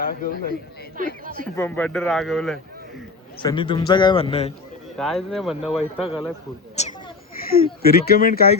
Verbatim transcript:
Shubham birthday रागवलंय. सनी तुमचं काय म्हणणं आहे? कायच नाही म्हणणं, वैताग आलाय फुल. रिकमेंड काय